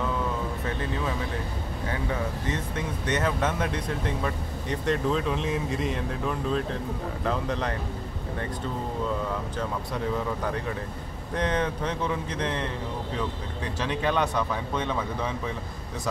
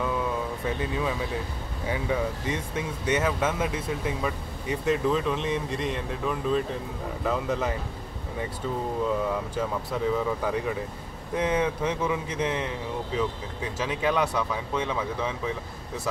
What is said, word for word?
uh, fairly new M L A, and uh, these things, they have done the desilting, but if they do it only in Giri and they don't do it in uh, down the line next to आमच्या Mapusa river or तारी कडेन, ते थंय करून कितें उपयोग? तेंच्यांनी केला साफ, हांवें पळयलां, म्हाज्या दोळ्यान पळयलां.